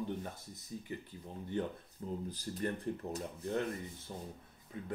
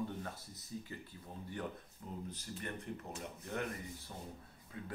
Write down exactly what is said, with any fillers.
de narcissiques qui vont dire oh, c'est bien fait pour leur gueule, ils sont plus belles.